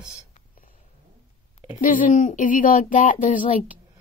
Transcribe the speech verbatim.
If there's you, an if you go like that, there's like